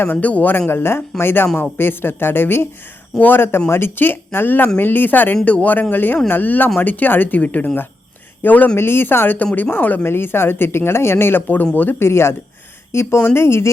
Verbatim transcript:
வந்து ஓரங்களில் மைதா மாவு பேஸ்ட்டை தடவி ஓரத்தை மடித்து நல்லா மெல்லீஸாக ரெண்டு ஓரங்களையும் நல்லா மடித்து அழுத்தி விட்டுடுங்க. எவ்வளோ மெல்லீஸாக அழுத்த முடியுமோ அவ்வளோ மெல்லீஸாக அழுத்திட்டிங்கன்னா எண்ணெயில் போடும்போது பிரியாது. இப்போ வந்து இதே